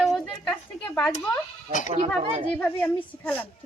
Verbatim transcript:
ওদের কাছ থেকে বাঁচবো কিভাবে, যেভাবে আমি শিখালাম।